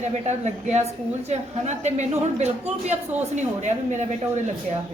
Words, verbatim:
ਮੇਰਾ ਬੇਟਾ ਲੱਗਿਆ ਸਕੂਲ 'ਚ ਹਨਾ, ਤੇ ਮੈਨੂੰ ਹੁਣ ਬਿਲਕੁਲ ਵੀ ਅਫਸੋਸ ਨਹੀਂ ਹੋ ਰਿਹਾ ਵੀ ਮੇਰਾ ਬੇਟਾ ਉਰੇ ਲੱਗਿਆ।